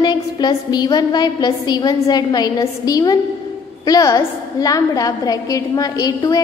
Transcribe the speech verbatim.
x plus b one y plus c one z minus d one plus lambda bracket में a two x